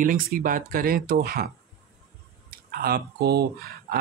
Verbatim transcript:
feelings की बात करें तो हाँ, आपको